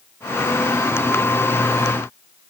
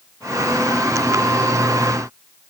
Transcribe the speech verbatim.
(no speech)